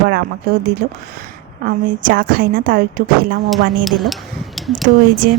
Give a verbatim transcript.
আবার আমাকেও দিল। আমি চা খাই না, তাও একটু খেলাম, ও বানিয়ে দিল। তো এই যে